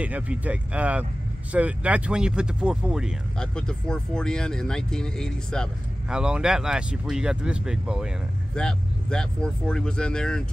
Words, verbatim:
If you take, uh, so that's when you put the four forty in. I put the four forty in in nineteen eighty-seven. How long did that last you before you got to this big boy in it? That that four forty was in there in